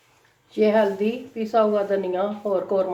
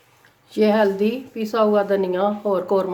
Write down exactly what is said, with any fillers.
ये हल्दी, पिसा हुआ धनिया और कौरमा